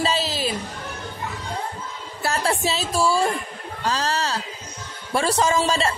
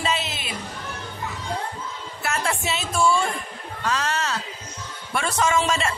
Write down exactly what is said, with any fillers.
Tandain. Ke atasnya itu. Ah, baru sorong badan.